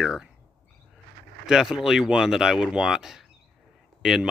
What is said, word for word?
here. Definitely one that I would want in my